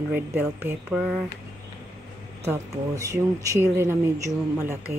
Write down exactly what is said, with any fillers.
red bell pepper. Tapos yung chili na medyo malaki.